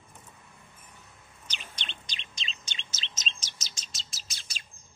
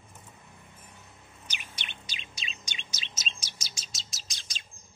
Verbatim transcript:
(no speech)